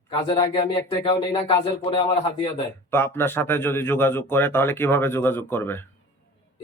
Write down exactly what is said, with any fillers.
কাজের আগে আমি এক টাকাও নেই না, কাজের পরে আমার হাদিয়া দেয়। তো আপনার সাথে যদি যোগাযোগ করে তাহলে কিভাবে যোগাযোগ করবে?